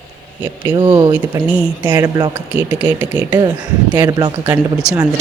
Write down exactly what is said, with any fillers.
எப்படியோ இது பண்ணி தேர்ட் பிளாக்கு கேட்டு கேட்டு கேட்டு தேர்ட் பிளாக்கு கண்டுபிடிச்சி வந்துட்டு